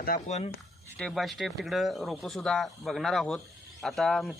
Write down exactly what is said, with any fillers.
आता आपण step by step तिकडं रोपंसुद्धा बघणार आहोत. आता